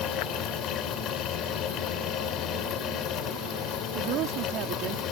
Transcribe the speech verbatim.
The rules must have a difference.